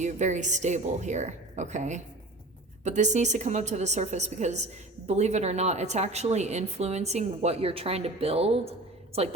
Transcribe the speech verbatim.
You're very stable here, okay? But this needs to come up to the surface because, believe it or not, it's actually influencing what you're trying to build. It's like